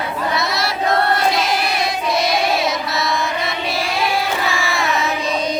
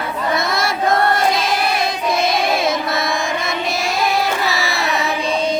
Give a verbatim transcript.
અધૂરે છે હરને હારી